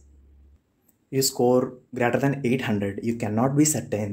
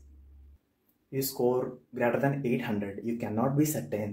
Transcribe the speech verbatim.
you score greater than eight hundred, you cannot be certain